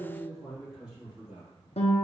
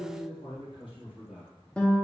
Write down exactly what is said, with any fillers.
Find the customer for that.